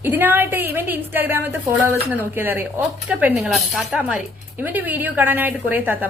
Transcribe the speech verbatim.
ഇതിനായിട്ട് ഇവന്റെ ഇൻസ്റ്റാഗ്രാമത്തെ ഫോളോവേഴ്സിനെ നോക്കിയാൽ അറിയാം, ഒക്കെ പെണ്ണുങ്ങളാണ്, താത്താമാര്. ഇവന്റെ വീഡിയോ കാണാനായിട്ട് കുറെ താത്ത